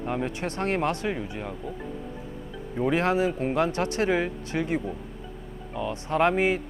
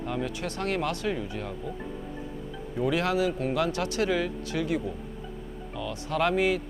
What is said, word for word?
다음에 최상의 맛을 유지하고 요리하는 공간 자체를 즐기고 어, 사람이